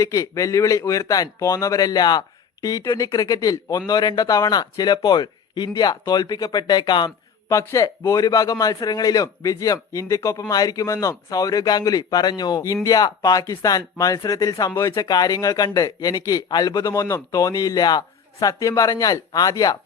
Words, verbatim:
ഇന്ത്യക്ക് വെല്ലുവിളി ഉയർത്താൻ പോന്നവരല്ല. ടി ട്വന്റി ക്രിക്കറ്റിൽ ഒന്നോ രണ്ടോ തവണ ചിലപ്പോൾ ഇന്ത്യ തോൽപ്പിക്കപ്പെട്ടേക്കാം. പക്ഷേ ഭൂരിഭാഗം മത്സരങ്ങളിലും വിജയം ഇന്ത്യക്കൊപ്പമായിരിക്കുമെന്നും സൗരവ് ഗാംഗുലി പറഞ്ഞു. ഇന്ത്യ പാകിസ്ഥാൻ മത്സരത്തിൽ സംഭവിച്ച കാര്യങ്ങൾ കണ്ട് എനിക്ക് അത്ഭുതമൊന്നും തോന്നിയില്ല. സത്യം പറഞ്ഞാൽ ആദ്യ